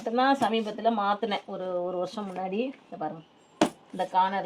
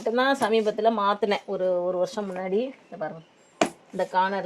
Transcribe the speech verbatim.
தான் சமீபத்தில் மாற்றினேன் ஒரு ஒரு வருஷம் முன்னாடி. இந்த பாருங்கள், இந்த கார்னர்